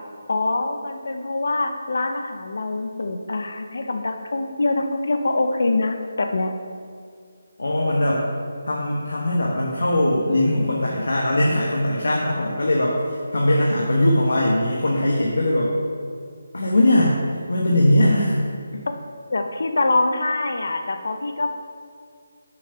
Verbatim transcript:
อ๋อมันเป็นเพราะว่าร้านอาหารเราเสิร์ฟอาหารให้กับนักท่องเที่ยวนักท่องเที่ยวก็โอเคนะแบบเนี้ยอ๋อเหมือนแบบทำทำให้แบบมันเข้าลิ้นของคนต่างชาติเราเล่นอาหารคนต่างชาติมากกว่าก็เลยแบบทำเป็นอาหารประยุกต์ออกมาอย่างนี้คนไทยเห็นก็เลยแบบอะไรวะเนี่ยมันเป็นอย่างเงี้ยแบบพี่จะร้องไห้อ่ะแต่พอพี่ก็